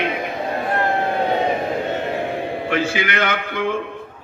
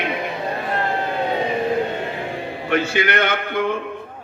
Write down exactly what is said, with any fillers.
तो इसीलिए आपको